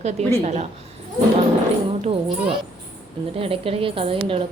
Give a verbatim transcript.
കത്തിയ സ്ഥലമാണ്. അപ്പോൾ അങ്ങോട്ടും ഇങ്ങോട്ടും ഓടുക. എന്നിട്ട് ഇടയ്ക്കിടയ്ക്ക് കഥകിൻ്റെ അവിടെ